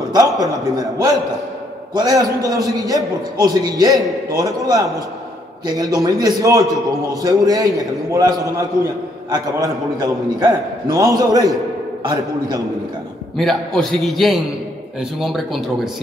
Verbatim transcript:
Estamos en la primera vuelta. ¿Cuál es el asunto de José Guillén? Porque José Guillén, todos recordamos que en el dos mil dieciocho, con José Ureña, que dio un bolazo a Ronald Acuña, acabó la República Dominicana. No a José Ureña, a República Dominicana. Mira, José Guillén es un hombre controversial.